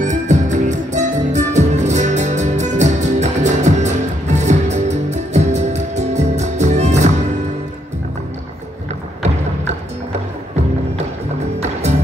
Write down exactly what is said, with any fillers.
(no speech)